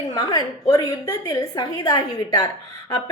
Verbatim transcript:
மகன் ஒரு யுத்தத்தில் ஷஹீதாகிவிட்டார்.